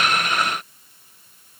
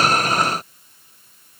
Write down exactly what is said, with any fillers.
(no speech)